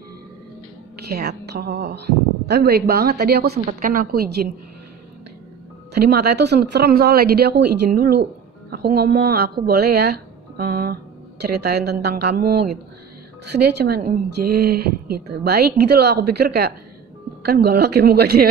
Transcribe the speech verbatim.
gitu. Tapi baik banget, tadi aku sempet kan aku izin. Tadi matanya tuh sempet serem soalnya, jadi aku izin dulu. Aku ngomong, aku boleh ya uh, ceritain tentang kamu gitu. Terus dia cuman enjeh gitu, baik gitu loh. Aku pikir kayak, kan galak ya mukanya.